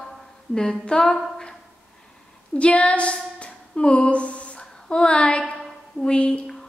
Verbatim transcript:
the top. Just move like we